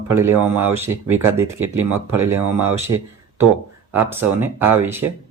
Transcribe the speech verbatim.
મગફળી લેવામાં આવશે, વીઘા દીઠ કેટલી મગફળી લેવામાં આવશે, તો આપ સૌને આ વિશે